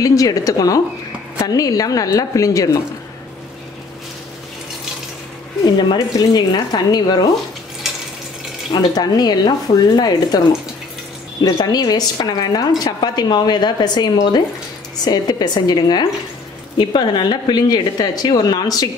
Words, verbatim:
பிழிஞ்சு எடுத்துக்கணும். தண்ணி இல்லாமல் நல்லா பிழிஞ்சிடணும். இந்த மாதிரி பிழிஞ்சிங்கன்னா தண்ணி வரும். அந்த தண்ணி எல்லாம் ஃபுல்லாக எடுத்துடணும். இந்த தண்ணியை வேஸ்ட் பண்ண வேண்டாம். சப்பாத்தி மாவு ஏதாவது பிசையும் போது சேர்த்து பிசைஞ்சிடுங்க. இப்போ அதை நல்லா பிழிஞ்சு எடுத்தாச்சு. ஒரு நான்ஸ்டிக்